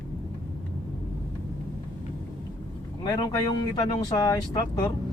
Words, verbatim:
Kung mayroon kayong itanong sa instructor